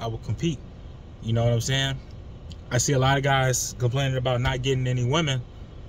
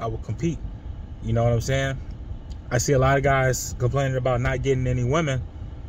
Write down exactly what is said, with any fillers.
I will compete. You know what I'm saying? I see a lot of guys complaining about not getting any women,